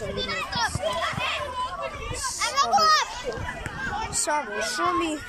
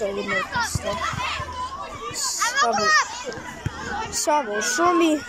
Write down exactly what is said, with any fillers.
Savo, Savo, show me.